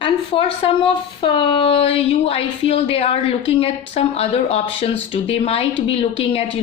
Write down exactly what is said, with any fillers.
And for some of uh, you, I feel they are looking at some other options too. They might be looking at, you